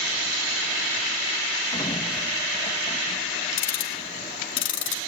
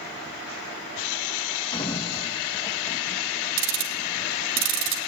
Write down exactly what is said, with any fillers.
(no speech)